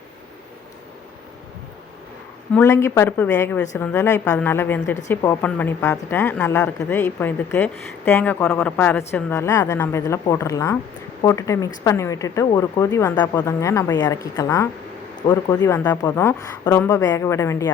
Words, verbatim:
முள்ளங்கி பருப்பு வேக வச்சுருந்ததில் இப்போ அது நல்லா வெந்துடுச்சு. இப்போ ஓப்பன் பண்ணி பார்த்துட்டேன், நல்லா இருக்குது. இப்போ இதுக்கு தேங்காய் குறை குறைப்பாக அரைச்சிருந்தால அதை நம்ம இதில் போட்டுடலாம். போட்டுட்டு மிக்ஸ் பண்ணி விட்டுட்டு ஒரு கொதி வந்தால் போதுங்க, நம்ம இறக்கிக்கலாம். ஒரு கொதி வந்தால் போதும், ரொம்ப வேக விட வேண்டிய